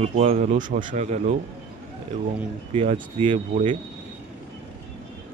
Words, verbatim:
পোয়া গেল, শসা গেল এবং পেঁয়াজ দিয়ে ভরে